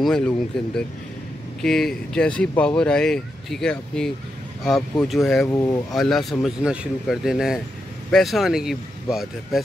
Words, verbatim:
है लोगों के अंदर कि जैसी पावर आए, ठीक है, अपनी आपको जो है वो आला समझना शुरू कर देना है। पैसा आने की बात है, पैसा